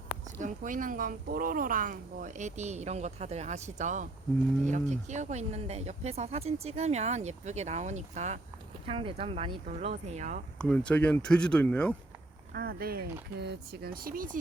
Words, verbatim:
지금 보이는 건 뽀로로랑 뭐 에디 이런 거 다들 아시죠? 음. 이렇게 키우고 있는데 옆에서 사진 찍으면 예쁘게 나오니까 북향대전 많이 놀러 오세요. 그러면 저기엔 돼지도 있네요? 아, 네. 그 지금 십이 지